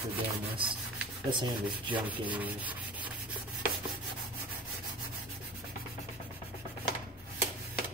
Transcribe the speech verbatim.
for doing this. This hand is junky.